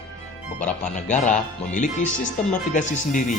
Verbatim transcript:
Beberapa negara memiliki sistem navigasi sendiri